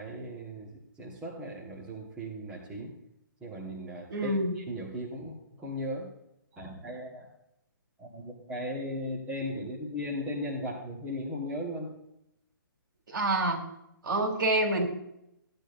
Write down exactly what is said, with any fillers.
cái diễn xuất với lại nội dung phim là chính, chứ còn nhìn là tên Ừ. phim nhiều khi cũng không nhớ. À, cái ờ, cái tên của diễn viên, tên nhân vật nhiều khi mình không nhớ luôn. À, ok mình